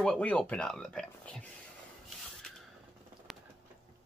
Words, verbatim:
what we open out of the pack.